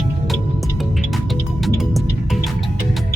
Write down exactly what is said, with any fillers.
(no speech)